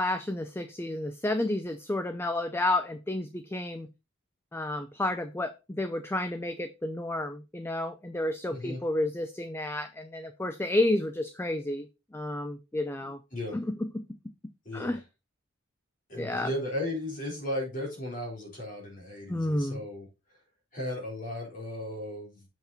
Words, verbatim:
Clash in the sixties and the seventies, it sort of mellowed out and things became um, part of what they were trying to make it the norm, you know, and there were still hmm people resisting that. And then, of course, the eighties were just crazy, um, you know. Yeah, yeah. And Yeah. yeah, the eighties, it's like that's when I was a child in the eighties. And Mm. so had a lot of